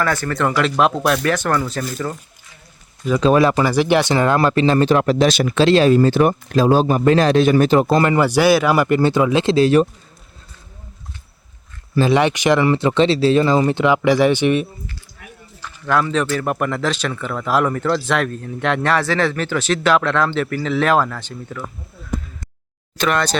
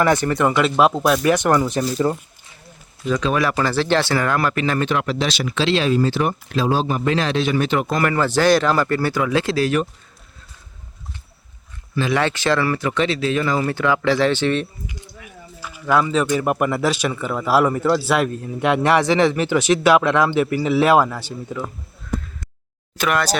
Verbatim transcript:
છે મિત્રો ઘડીક બાપુ પાસે બેસવાનું છે મિત્રો જો કે ઓલા પણ જગ્યા છે ને રામાપીરના મિત્રો આપણે દર્શન કરી આવી મિત્રો એટલે વ્લોગમાં બન્યા રહેજો મિત્રો કોમેન્ટમાં જય રામાપીર મિત્રો લખી દેજો અને લાઈક શેર મિત્રો કરી દેજો ને મિત્રો આપણે જાય છે રામદેવ પીર બાપાના દર્શન કરવા તો હાલો મિત્રો જાવી અને ત્યાં જઈને મિત્રો સીધા આપણે રામદેવ પીરને લેવાના છે મિત્રો મિત્રો આ છે